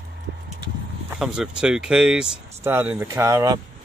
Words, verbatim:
Comes with two keys. Starting the car up,